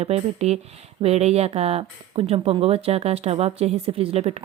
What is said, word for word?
పై పెట్టి వేడయ్యాక కొంచెం పొంగు వచ్చాక స్టవ్ ఆఫ్ చేసి ఫ్రిడ్జ్లో పెట్టుకుని